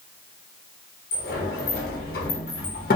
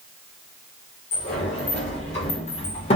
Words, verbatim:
(no speech)